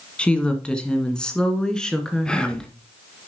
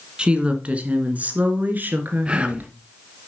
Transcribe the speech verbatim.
She looked at him and slowly shook her head.